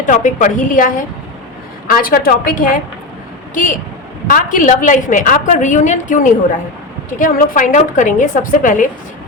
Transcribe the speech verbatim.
Topic पढ़ ही लिया है। आज का टॉपिक है कि आपकी लव लाइफ में आपका रियूनियन क्यों नहीं हो रहा है। ठीक है, हम लोग फाइंड आउट करेंगे सबसे पहले